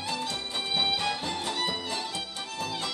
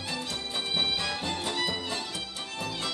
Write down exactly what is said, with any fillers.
(no speech)